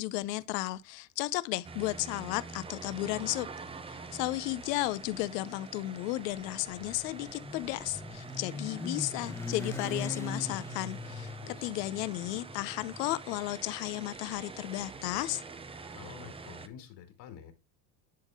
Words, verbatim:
juga netral, cocok deh buat salad atau taburan sup. Sawi hijau juga gampang tumbuh dan rasanya sedikit pedas, jadi bisa jadi variasi masakan. Ketiganya nih tahan kok walau cahaya matahari terbatas. Kemarin sudah dipanen.